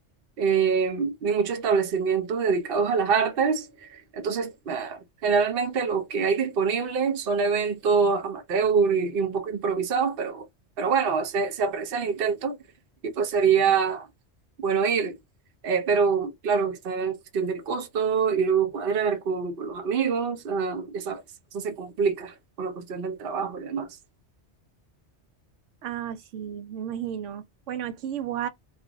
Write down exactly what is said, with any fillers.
eh, ni muchos establecimientos dedicados a las artes. Entonces, ah, generalmente lo que hay disponible son eventos amateur y, y un poco improvisados, pero, pero bueno, se, se aprecia el intento y pues sería bueno ir. Eh, pero claro, está en cuestión del costo y luego cuadrar con, con los amigos, ah, ya sabes, eso se complica por la cuestión del trabajo y demás. Ah, sí, me imagino. Bueno, aquí igual.